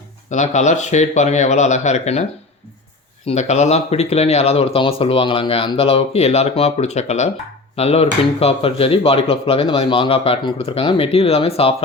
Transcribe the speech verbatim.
இதெல்லாம் colour shade பாருங்கள் எவ்வளோ அழகாக இருக்குன்னு. இந்த கலர்லாம் பிடிக்கலன்னு யாராவது ஒருத்தவங்க சொல்லுவாங்களாங்க, அந்தளவுக்கு எல்லாருக்குமா பிடிச்ச கலர். நல்ல ஒரு பிங்க் காப்பர் ஜரி, பாடி கலர் ஃபுல்லாகவே இந்த மாதிரி மாங்காய் பேட்டர்ன் கொடுத்துருக்காங்க. மெட்டீரியல் எல்லாமே சாஃப்ட்